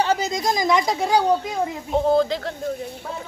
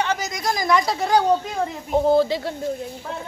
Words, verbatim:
अबे देखो ना नाटक कर रहे हैं वो भी और ये भी। ओ देख गंदे हो जाएंगे।